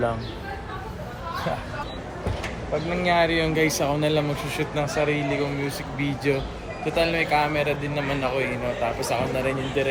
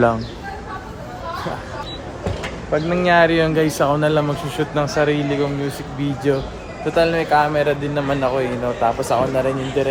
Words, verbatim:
lang. Pag nangyari yun guys, ako na lang magsushoot ng sarili kong music video. Total may camera din naman ako eh, no? Tapos ako na rin yung direct